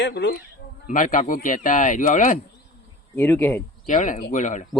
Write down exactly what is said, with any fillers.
પેલું માર કાકો કહેતા હેરું આવડે ને એરું કહે કેવડે બોલો હડો